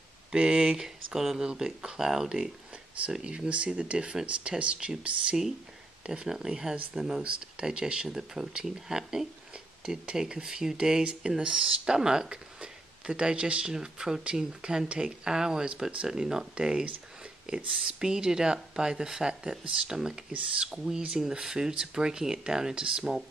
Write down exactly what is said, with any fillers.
big, it's got a little bit cloudy. So you can see the difference. Test tube C definitely has the most digestion of the protein happening. Did take a few days. In the stomach, the digestion of protein can take hours, but certainly not days. It's speeded up by the fact that the stomach is squeezing the food, so breaking it down into small